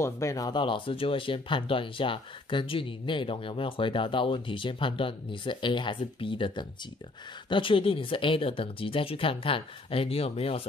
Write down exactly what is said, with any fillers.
文被拿到，老师就会先判断一下，根据你内容有没有回答到问题，先判断你是 A 还是 B 的等级的。那确定你是 A 的等级，再去看看，哎，你有没有什